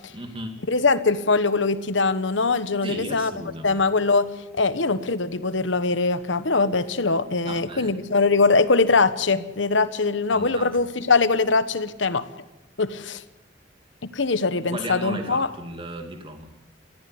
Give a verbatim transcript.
Hai Mhm. presente il foglio, quello che ti danno, no? Il giorno Sì, dell'esame, col assurdo. tema, quello... Eh, io non credo di poterlo avere a capo, però vabbè, ce l'ho. No, eh, quindi mi beh, sono ricordata... E con le tracce, le tracce del... No, quello proprio ammazza. ufficiale con le tracce del tema. E quindi ci ho Quale ripensato anno un l'hai fatto po'. il diploma?